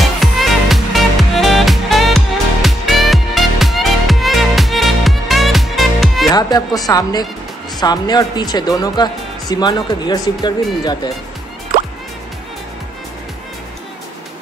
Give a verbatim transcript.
यहाँ पे आपको सामने सामने और पीछे दोनों का सिमानो का गियर शिफ्टर भी मिल जाता है।